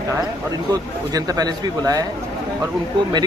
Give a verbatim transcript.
है और इनको जनता पैलेस भी बुलाया है और उनको